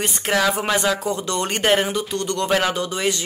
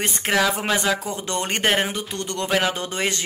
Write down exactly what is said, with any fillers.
O escravo, mas acordou, liderando tudo, o governador do Egito.